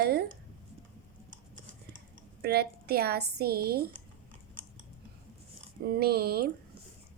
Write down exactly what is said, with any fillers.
प्रत्याशी ने